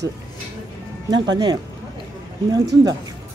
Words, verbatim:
なんかね、なんつうんだ。